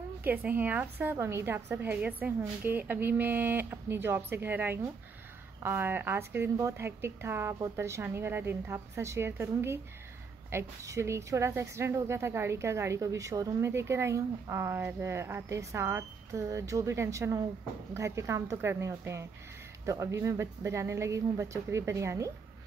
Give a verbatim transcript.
कैसे हैं आप सब? उम्मीद है आप सब खैरियत से होंगे। अभी मैं अपनी जॉब से घर आई हूँ और आज के दिन बहुत हेक्टिक था, बहुत परेशानी वाला दिन था, आपके साथ शेयर करूँगी। एक्चुअली छोटा सा एक्सीडेंट हो गया था गाड़ी का, गाड़ी को भी शोरूम में देकर आई हूँ और आते साथ जो भी टेंशन हो, घर के काम तो करने होते हैं। तो अभी मैं बजाने लगी हूँ बच्चों के लिए बिरयानी